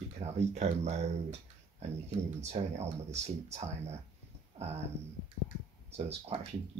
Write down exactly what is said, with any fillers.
You can have eco mode, and you can even turn it on with a sleep timer. Um, so there's quite a few